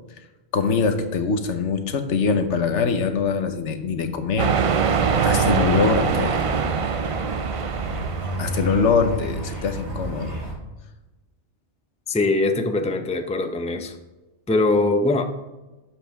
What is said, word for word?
Comidas que te gustan mucho, te llegan a empalagar y ya no dan ganas ni de, ni de comer. Hasta el olor, te- hasta el olor te- se te hace incómodo. Sí, estoy completamente de acuerdo con eso. Pero bueno.